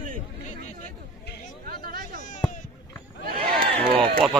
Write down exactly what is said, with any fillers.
ও